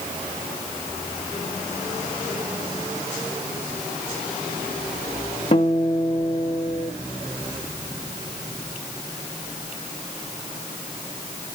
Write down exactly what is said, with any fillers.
(no speech)